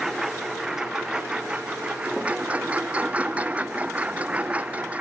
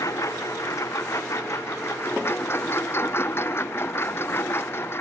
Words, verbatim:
(no speech)